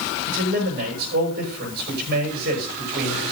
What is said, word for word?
It eliminates all difference which may exist between